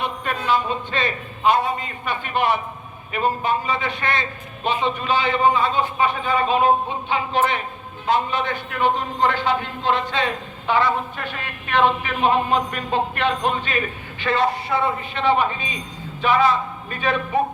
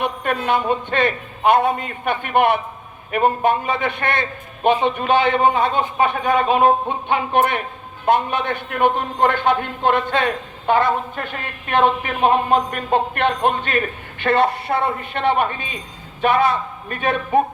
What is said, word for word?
রাজত্বের নাম হচ্ছে আওয়ামী ফ্যাসিবাদ। এবং বাংলাদেশে গত জুলাই এবং আগস্ট মাসে যারা গণ অভ্যুত্থান করে বাংলাদেশকে নতুন করে স্বাধীন করেছে তারা হচ্ছে সেই ইখতিয়ার উদ্দিন মোহাম্মদ বিন বখতিয়ার খলজির সেই অশ্বারোহী সেনাবাহিনী যারা নিজের বুক